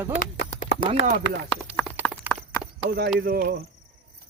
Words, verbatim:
ಅದು ನನ್ನ ಅಭಿಲಾಷೆ. ಹೌದಾ? ಇದು